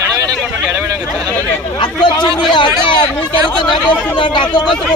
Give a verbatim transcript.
అక్క వచ్చింది అక్క మీకు నాకు వస్తుందంటే అక్క కోసం